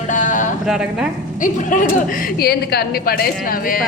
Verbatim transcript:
ఇప్పుడు అడగనా ఇప్పుడు అడుగు ఎందుకు అన్ని పడేసినావే